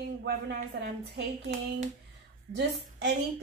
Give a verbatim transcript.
webinars that I'm taking, just anything